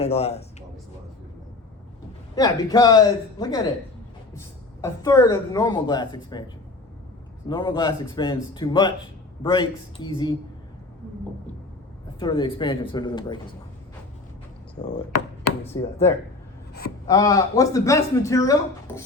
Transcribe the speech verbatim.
glass. Yeah, because look at it. It's a third of the normal glass expansion. Normal glass expands too much, breaks easy. A third of the expansion, so it doesn't break as well. So you can see that there. Uh, what's the best material?